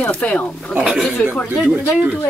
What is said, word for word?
A film. Okay, oh, it's recorded. They're, they're, they're